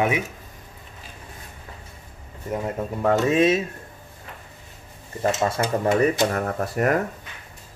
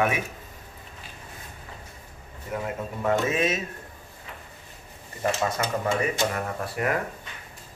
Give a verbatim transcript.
kembali, kita naikkan kembali, kita pasang kembali penahan atasnya.